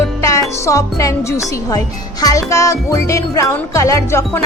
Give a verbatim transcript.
Soft and juicy হয়। হালকা golden brown colour যখন